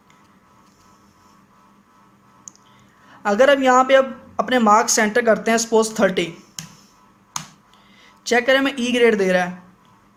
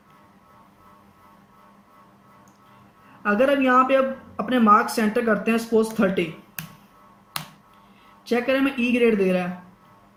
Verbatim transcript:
अगर हम यहाँ पे अब अपने मार्क्स एंटर करते हैं, सपोज थर्टी, चेक करें हमें ई ग्रेड दे रहा है,